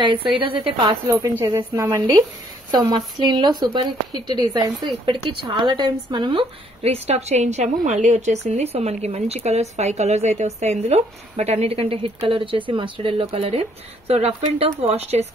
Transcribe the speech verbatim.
So ఈ రోజు అయితే పార్సల్ ఓపెన్ చేసేస్తున్నామండి. సో మస్లిన్ లో సూపర్ హిట్ డిజైన్స్ ఇప్పటికీ చాలా టైమ్స్ మనము రీస్టాక్ చేయించాము, మళ్ళీ వచ్చేసింది. సో మనకి మంచి కలర్స్, ఫైవ్ కలర్స్ అయితే వస్తాయి ఇందులో. బట్ అన్నిటికంటే హిట్ కలర్ వచ్చేసి mustard yellow colour. So rough and tough wash చేసుకో